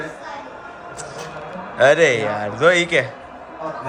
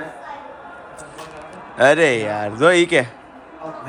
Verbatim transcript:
અરે યાર જોઈ કે